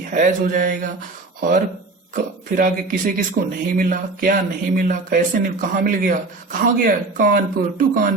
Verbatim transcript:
Has हो जाएगा। और फिर आगे किसे किसको नहीं मिला, क्या नहीं मिला, कैसे नहीं, कहाँ मिल गया, कहाँ गया, कानपुर टू कानपुर।